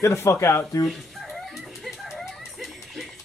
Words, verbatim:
Get the fuck out, dude.